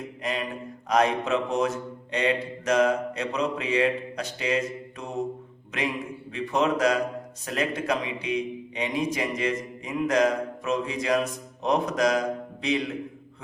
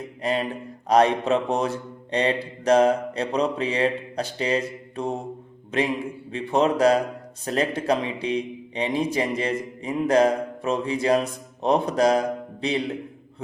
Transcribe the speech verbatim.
and I propose at the appropriate stage to bring before the Select Committee any changes in the provisions of the bill